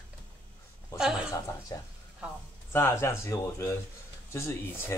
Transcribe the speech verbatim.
我去买沙茶酱。好，沙茶酱其实我觉得就是以前